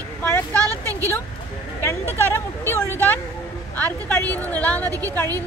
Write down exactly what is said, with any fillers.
മഴക്കാലത്തെങ്കിലും രണ്ട് കര മുട്ടി ഒഴുകാൻ ആർക്ക് കഴിയുന്നു? നിളാനദിക്ക് കഴിയുന്നു.